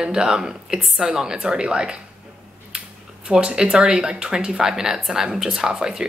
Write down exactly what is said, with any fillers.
and um, it's so long. It's already like forty, it's already like twenty-five minutes and I'm just halfway through.